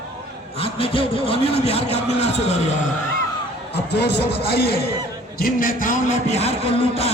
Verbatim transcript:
हाथ में क्यों उठाने ना, बिहार के आदमी ना सुधर यार। अब जोर से बताइए, जिन नेताओं ने बिहार को लूटा